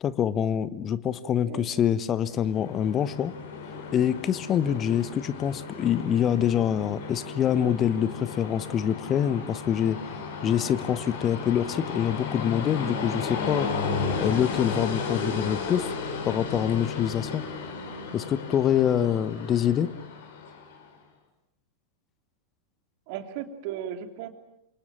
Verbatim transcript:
D'accord, bon, je pense quand même que c'est, ça reste un bon, un bon choix. Et question budget, est-ce que tu penses qu'il y a déjà, est-ce qu'il y a un modèle de préférence que je le prenne? Parce que j'ai, j'ai essayé de consulter un peu leur site et il y a beaucoup de modèles, du coup je ne sais pas euh, lequel va me convenir le plus par rapport à mon utilisation. Est-ce que tu aurais euh, des idées? En fait, euh, je pense.